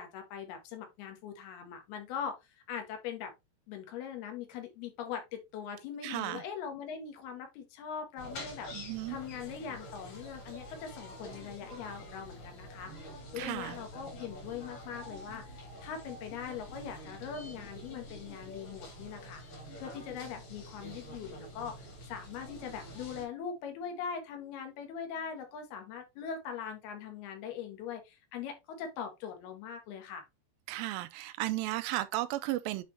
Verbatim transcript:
อยากจะไปแบบสมัครงาน full time อะมันก็อาจจะเป็นแบบเหมือนเขาเรียกอะไรนะมีคดีมีประวัติติดตัวที่ไม่ดีค่ะว่าเอ๊ะเราไม่ได้มีความรับผิดชอบเราไม่ได้แบบอือฮึทำงานได้อย่างต่อเนื่องอันเนี้ยก็จะส่งผลในระยะยาวกับเราเหมือนกันนะคะเพราะฉะค่ะนั้นเราก็เห็นด้วยมากๆเลยว่า ถ้าเป็นไปได้เราก็อยากจะเริ่มงานที่มันเป็นงานรีโมทนี่แหละค่ะเพื่อที่จะได้แบบมีความยืดหยุ่นแล้วก็สามารถที่จะแบบดูแลลูกไปด้วยได้ทำงานไปด้วยได้ แล้วก็สามารถเลือกตารางการทำงานได้เองด้วย อันเนี้ยก็จะตอบโจทย์เรามากเลยค่ะ ค่ะ อันเนี้ยค่ะก็ ก็คือเป็น